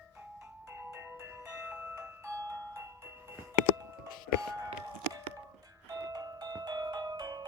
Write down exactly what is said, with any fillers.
(no speech)